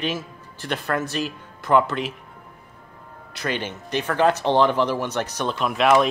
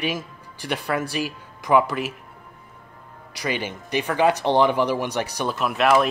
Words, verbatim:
to the frenzy property trading. They forgot a lot of other ones like Silicon Valley.